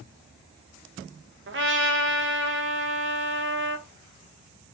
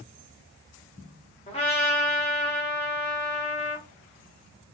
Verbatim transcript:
(no speech)